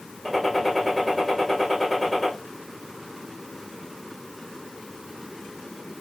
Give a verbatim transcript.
(no speech)